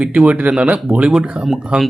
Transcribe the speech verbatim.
വിറ്റുപോയിട്ടില്ലെന്നാണ് Bollywood hung